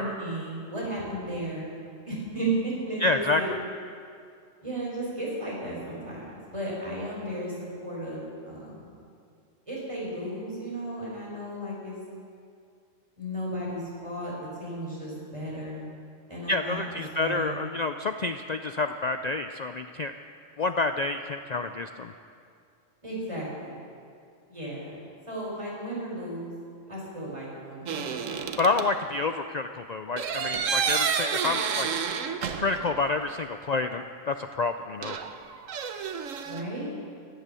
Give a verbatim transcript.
happening? What happened there?" It's Yeah, just like exactly. yeah, it just gets like that sometimes, but I am very supportive, um, if they lose, you know, and I know, like, it's nobody's fault, the team was just better, then Yeah, I'm the other not team's just better, gonna or, you know, some teams, they just have a bad day, so, I mean, you can't one bad day, you can't count against them. Exactly. Yeah. So, like, win or lose, I still like them, but But I don't like to be overcritical, though, like, I mean, like, every si if I'm, like, critical about every single play, then that's a problem, you know? Right?